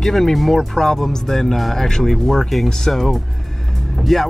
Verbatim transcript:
given me more problems than uh, actually working. So yeah,